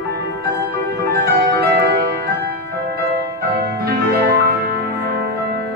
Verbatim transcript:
(no speech)